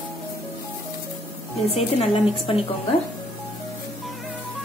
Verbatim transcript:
இது சேர்த்து நல்லா மிக்ஸ் பண்ணிக்கோங்க.